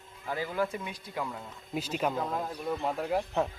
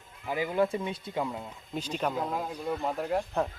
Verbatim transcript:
আর এগুলো হচ্ছে মিষ্টি কামরাঙা। মিষ্টি কামরাঙা এগুলো মাদার গাছ। হ্যাঁ